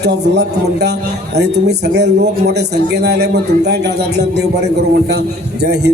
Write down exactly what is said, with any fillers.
Of लक म्हणटा आणि तुम्ही सगळे लोक मोठे संख्येन आयले मग तुमकांय काळजांतल्यान देव बरें करूं म्हणटा. जय हिंद.